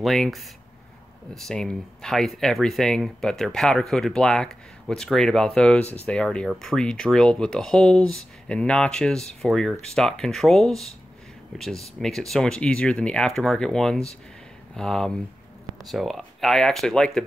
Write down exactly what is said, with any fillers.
length, the same height, everything, but they're powder coated black. What's great about those is they already are pre-drilled with the holes and notches for your stock controls, which is makes it so much easier than the aftermarket ones. Um, so I actually like the